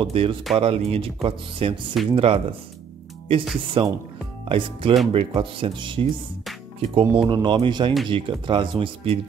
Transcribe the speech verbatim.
modelos para a linha de quatrocentas cilindradas. Estes são a Scrambler quatrocentos X, que como o nome já indica, traz um espírito